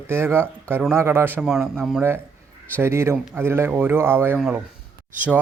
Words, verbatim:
പ്രത്യേക കരുണാകടാക്ഷമാണ് നമ്മുടെ ശരീരവും അതിലുള്ള ഓരോ അവയവങ്ങളും.